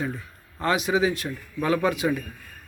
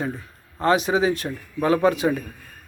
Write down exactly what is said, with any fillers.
ఆశీర్వదించండి, బలపరచండి.